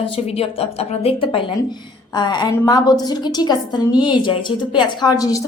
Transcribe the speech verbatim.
হচ্ছে ভিডিও আপনারা দেখতে পাইলেন। অ্যান্ড মা বলতেছিল কি ঠিক আছে তাহলে নিয়েই যাই, যেহেতু পেঁয়াজ খাওয়ার জিনিস তো